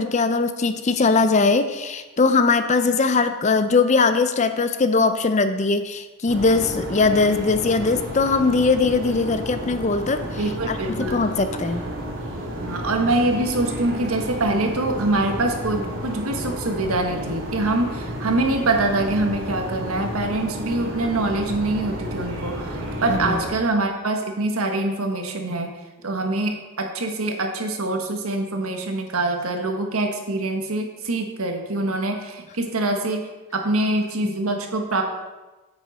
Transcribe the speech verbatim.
करके अगर उस चीज़ की चला जाए तो हमारे पास जैसे हर जो भी आगे स्टेप है उसके दो ऑप्शन रख दिए कि दिस या दिस दिस या दिस, तो हम धीरे धीरे धीरे करके अपने गोल तक आराम से पहुंच सकते हैं। और मैं ये भी सोचती हूँ कि जैसे पहले तो हमारे पास कोई कुछ भी सुख सुविधा नहीं थी कि हम हमें नहीं पता था कि हमें क्या करना है, पेरेंट्स भी उतने नॉलेज नहीं होती थी उनको, पर आजकल हमारे पास इतनी सारी इन्फॉर्मेशन है तो हमें अच्छे से अच्छे सोर्स से इन्फॉर्मेशन निकाल कर लोगों के एक्सपीरियंस से सीख कर कि उन्होंने किस तरह से अपने चीज़ लक्ष्य को प्राप्त